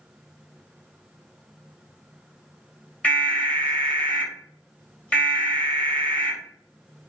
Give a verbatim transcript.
(no speech)